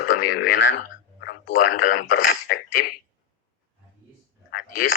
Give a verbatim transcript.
kepemimpinan perempuan dalam perspektif hadis